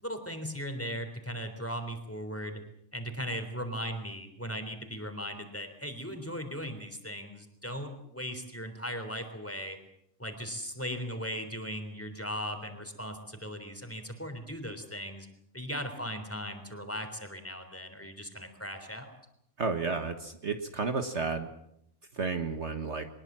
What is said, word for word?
little things here and there to kind of draw me forward and to kind of remind me when I need to be reminded that, hey, you enjoy doing these things. Don't waste your entire life away, like just slaving away doing your job and responsibilities. I mean, it's important to do those things, but you got to find time to relax every now and then, or you're just going to crash out. Oh yeah, it's it's kind of a sad thing when like